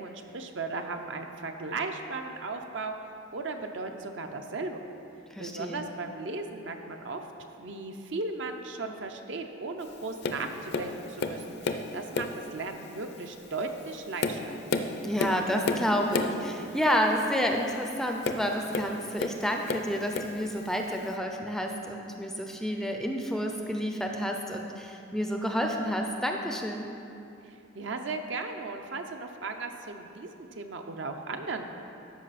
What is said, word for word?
und Sprichwörter haben einen vergleichbaren Aufbau oder bedeuten sogar dasselbe. Verstehe. Besonders beim Lesen merkt man oft, wie viel man schon versteht, ohne groß nachzudenken zu müssen. Das macht das Lernen wirklich deutlich leichter. Ja, das glaube ich. Ja, sehr interessant war das Ganze. Ich danke dir, dass du mir so weitergeholfen hast und mir so viele Infos geliefert hast und mir so geholfen hast. Dankeschön. Ja, sehr gerne. Und falls du noch Fragen hast zu diesem Thema oder auch anderen,